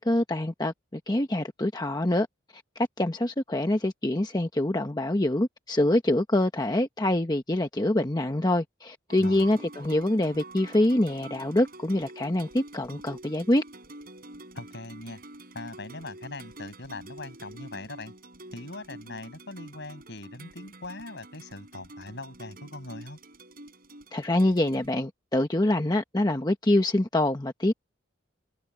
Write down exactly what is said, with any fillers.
cơ tàn tật rồi kéo dài được tuổi thọ nữa. Cách chăm sóc sức khỏe nó sẽ chuyển sang chủ động bảo dưỡng, sửa chữa cơ thể thay vì chỉ là chữa bệnh nặng thôi. Tuy nhiên á, thì còn nhiều vấn đề về chi phí nè, đạo đức cũng như là khả năng tiếp cận cần phải giải quyết. OK nha. À, vậy nếu mà khả năng tự chữa lành nó quan trọng như vậy đó bạn, thì quá trình này nó có liên quan gì đến tiến hóa và cái sự tồn tại lâu dài của con người không? Thật ra như vậy nè bạn, tự chữa lành á, nó là một cái chiêu sinh tồn mà tiến